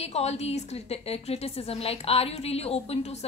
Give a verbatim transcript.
take all these criti- uh, criticism, like, are you really open to